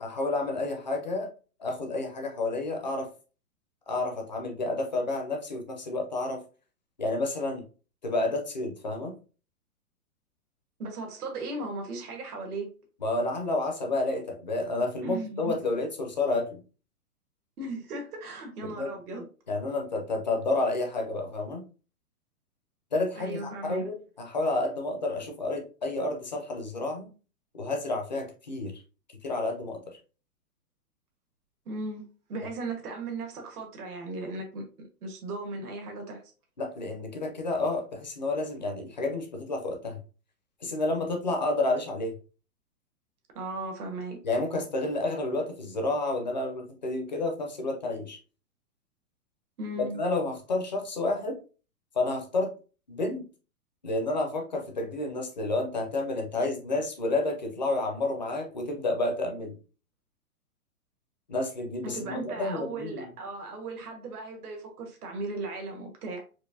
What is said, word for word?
أحاول أعمل أي حاجة، آخُد أي حاجة حواليّا أعرف أعرف أتعامل بيها، أدافع بيها عن نَفْسي وفي نَفْس الوقت أعرف يعني مثلًا تبقى أداة صيد فاهمة؟ بس هتصطاد إيه؟ ما هو ما فيش حاجة حواليك. ما لعل وعسى بقى ألاقي تعبان، أنا في الموقف دوّة لو لقيت صرصار هاكله. يا نهار بجد، أبيض! يعني أنا أنت أنت أنت هتدوّر على أي حاجة بقى فاهمة؟ تالت حاجة أيوه فاهماك. هاحاول هاحاول على قد ما أقدر أشوف أر أي أرض صالحة للزراعة، وهازرع فيها كتير، كتير على قد ما أقدر. إمم، بحيث إنك تأمِّن نَفْسك فترة يعني، لإنك م مش ضامن أي حاجة تحصل. لأ، لإن كده، كده آه، باحس إن هو لازم يعني الحاجات دي مش بتطلع في وقتها، باحس إن لمّا تطلع أقدر أعيش عليها. آه يعني فاهماك. ممكن أستغل أغلب الوقت في الزراعة وإن أنا أعمل الحتّة دي وكده، وفي نفس الوقت أعيش. لكن إمم. أنا لو هاختار شخص واحد، فأنا هاختار بنت، لإن أنا هافكّر في تجديد النسل، اللي هو أنت هتعمل أنت عايز ناس ولادك يطلعوا يعمّروا معاك وتبدأ بقى تأمِّن نسل جديد، بس هتبقى أنت الموضوع ده أول هيودّيني آه، أول حد بقى هيبدأ يفكّر في تعمير العالم وبتاع.